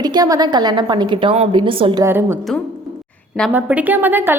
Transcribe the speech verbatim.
பிடிக்காம தான் கல்யாணம் பண்ணிக்கிட்டோம் அப்படின்னு சொல்கிறாரு முத்து. நம்ம பிடிக்காம தான்